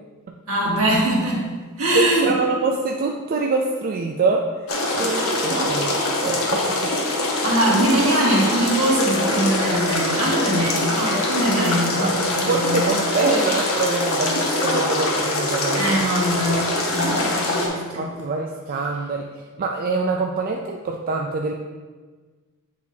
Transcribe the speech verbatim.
Ah, beh. Sembrano fosse tutto ricostruito. Allora, praticamente ogni cosa si fa anche me, ma non è vero. Forse è bello che troppi vari scandali, ma è una componente importante del